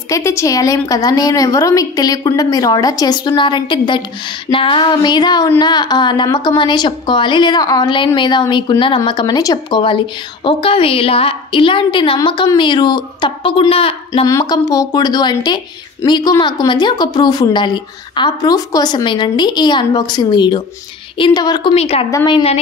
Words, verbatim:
అయితే చేయలేం కదా. నేను ఎవరో మీకు తెలియకుండా మీరు ఆర్డర్ చేస్తున్నారంటే దట్ నా మీద ఉన్న నమ్మకం అనే చెప్పుకోవాలి, లేదా ఆన్లైన్ మీద మీకున్న నమ్మకం అనే చెప్పుకోవాలి. ఒకవేళ ఇలాంటి నమ్మకం మీరు తప్పకుండా నమ్మకం పోకూడదు అంటే మీకు మాకు మధ్య ఒక ప్రూఫ్ ఉండాలి. ఆ ప్రూఫ్ కోసమేనండి ఈ అన్బాక్సింగ్ వీడియో. ఇంతవరకు మీకు అర్థమైందని